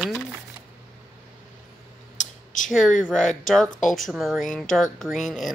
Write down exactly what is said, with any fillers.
cherry red, dark ultramarine, dark green, and